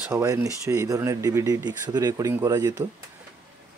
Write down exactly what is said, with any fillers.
সবাই নিশ্চয়ই এই ধরনের ডিভিডি ডিস্ক শুধু রেকর্ডিং করা যেত।